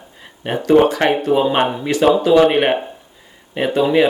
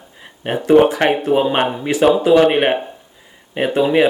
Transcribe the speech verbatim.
นะตัวใครตัวมันมีสองตัวนี่แหละเนี่ยตรงเนี้ย